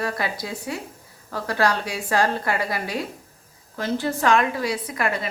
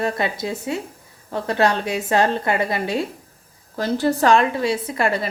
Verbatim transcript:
Cut చేసి ఒక నాలుగైదు సార్లు కడగండి. కొంచెం సాల్ట్ వేసి కడగండి.